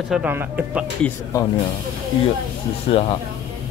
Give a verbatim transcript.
车长了一百一十二年了，一月十四号。